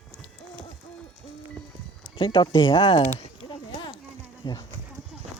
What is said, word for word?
Lấy tao tỉa.